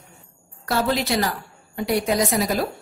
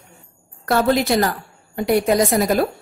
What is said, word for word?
కాబూలి చనా అంటే తెల్ల శనగలు,